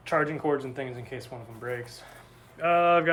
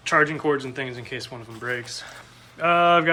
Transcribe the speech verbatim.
charging cords and things in case one of them breaks. Uh, I've got